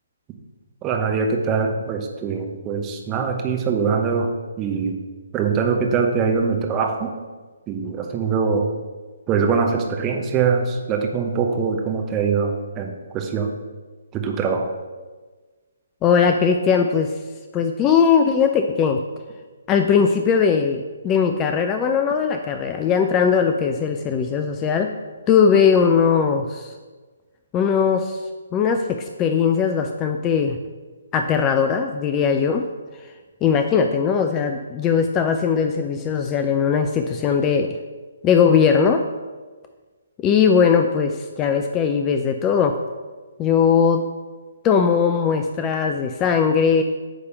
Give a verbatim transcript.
Hola Nadia, ¿qué tal? Este, pues nada, aquí saludando y preguntando qué tal te ha ido en el trabajo. Si has tenido pues buenas experiencias, platica un poco de cómo te ha ido en cuestión de tu trabajo. Hola Cristian, pues, pues bien, fíjate que al principio de, de mi carrera, bueno, no de la carrera, ya entrando a lo que es el servicio social, tuve unos, unos, unas experiencias bastante aterradoras, diría yo. Imagínate, ¿no? O sea, yo estaba haciendo el servicio social en una institución de, de gobierno y bueno, pues ya ves que ahí ves de todo. Yo tomo muestras de sangre